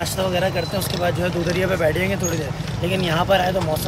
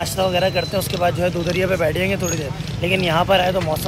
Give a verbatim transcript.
नाश्ता वगैरह करते हैं, उसके बाद जो है दूधरिया पे बैठ जाएंगे थोड़ी देर। लेकिन यहाँ पर आए तो मौसम